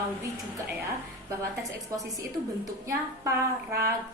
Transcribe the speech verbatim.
Ketahui juga ya bahwa teks eksposisi itu bentuknya paragraf.